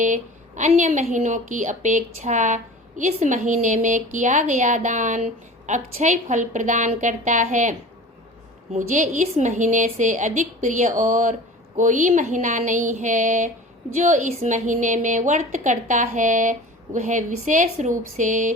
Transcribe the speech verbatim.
अन्य महीनों की अपेक्षा इस महीने में किया गया दान अक्षय फल प्रदान करता है। मुझे इस महीने से अधिक प्रिय और कोई महीना नहीं है। जो इस महीने में व्रत करता है वह विशेष रूप से